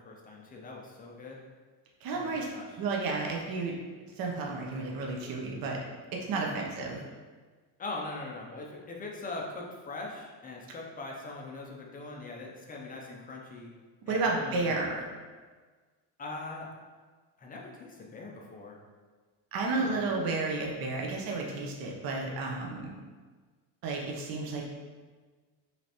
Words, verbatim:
first time too. That was so good. Oh my Calamari, gosh. well, yeah, if you some calamari can be really chewy, but it's not offensive. Oh, no, no, no, no. If if it's, uh, cooked fresh and it's cooked by someone who knows what they're doing, yeah, it's gonna be nice and crunchy What and about bear? uh, I never tasted bear before. I'm a little wary of bear. I guess I would taste it, but um, like it seems like